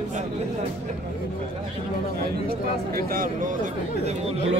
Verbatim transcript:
¿Qué tal? Lo de